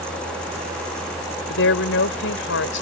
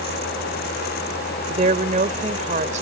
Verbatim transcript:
There were no faint hearts